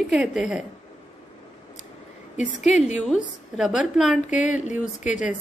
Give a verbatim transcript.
कहते हैं। इसके लीव्स रबर प्लांट के लीव्स के जैसे